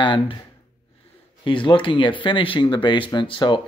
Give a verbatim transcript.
and he's looking at finishing the basement. So